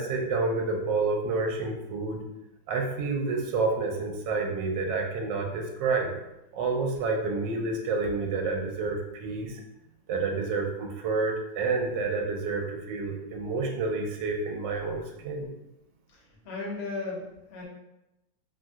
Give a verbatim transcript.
Sit down with a bowl of nourishing food, I feel this softness inside me that I cannot describe. Almost like the meal is telling me that I deserve peace, that I deserve comfort, and that I deserve to feel emotionally safe in my own skin. And uh,